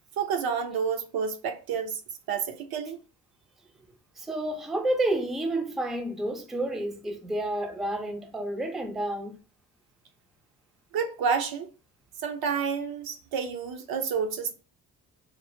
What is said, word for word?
Focus on those perspectives specifically. So, how do they even find those stories if they are, weren't uh, written down? Good question. Sometimes they use a sources